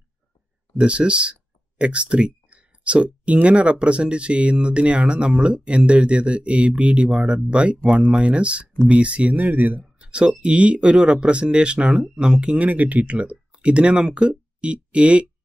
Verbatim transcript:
This is x three. So, ഇങ്ങനെ represent ചെയ്യുന്നതിനെയാണ് നമ്മൾ എന്ത് എഴുതിയത് A B divided by one minus B C എന്ന് എഴുതിയത്. So, ഈ ഒരു representation ആണ് നമുക്ക് ഇങ്ങനെ കിട്ടിയിട്ടുള്ളത്. ഇതിനെ നമുക്ക് ഈ A